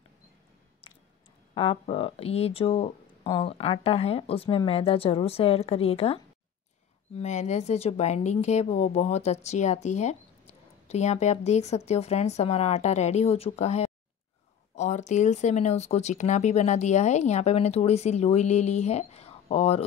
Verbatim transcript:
आप ये जो आटा है उसमें मैदा ज़रूर से ऐड करिएगा। मैदे से जो बाइंडिंग है वो बहुत अच्छी आती है। तो यहाँ पे आप देख सकते हो फ्रेंड्स, हमारा आटा रेडी हो चुका है और तेल से मैंने उसको चिकना भी बना दिया है। यहाँ पे मैंने थोड़ी सी लोई ले ली है और